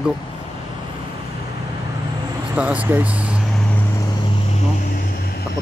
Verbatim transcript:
Go. Taas guys, no?